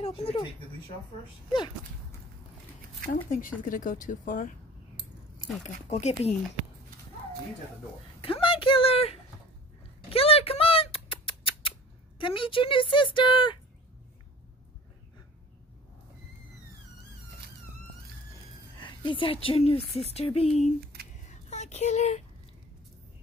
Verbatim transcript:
Open Should the door. we take the leash off first? Yeah. I don't think she's going to go too far. There you go. Go get Bean. Bean's at the door. Come on, Killer. Killer, come on. Come meet your new sister. Is that your new sister, Bean? Hi, Killer.